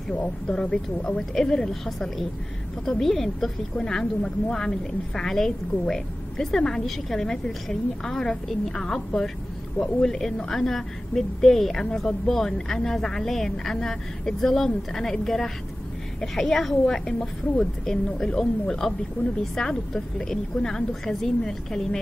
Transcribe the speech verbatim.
او ضربته او وات ايفر اللي حصل ايه، فطبيعي الطفل يكون عنده مجموعه من الانفعالات جواه. لسه ما عنديش الكلمات اللي تخليني اعرف اني اعبر واقول انه انا متضايق، انا غضبان، انا زعلان، انا اتظلمت، انا اتجرحت. الحقيقه هو المفروض انه الام والاب يكونوا بيساعدوا الطفل ان يكون عنده خزين من الكلمات